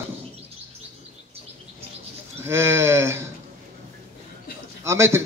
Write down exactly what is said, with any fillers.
É, a metri